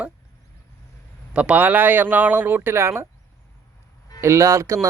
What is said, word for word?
ഇപ്പോൾ പാലാ എറണാകുളം റൂട്ടിലാണ് എല്ലാവർക്കും